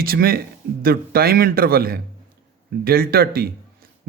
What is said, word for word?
बीच में the time interval है delta T,